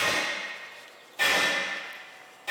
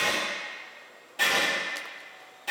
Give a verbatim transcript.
(no speech)